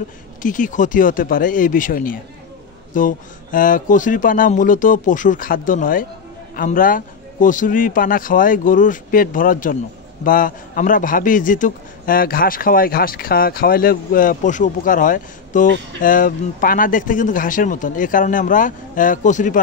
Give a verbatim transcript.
কি কি ক্ষতি হতে পারে এই বিষয় নিয়ে। তো কচুরিপানা মূলত পশুর খাদ্য নয়, আমরা কচুরিপানা খাওয়াই গরুর পেট ভরার জন্য, বা আমরা ভাবি যেহেতু ঘাস খাওয়াই, ঘাস খাওয়াইলে পশু উপকার হয়, তো পানা দেখতে কিন্তু ঘাসের মতন, এ কারণে আমরা কচুরিপানা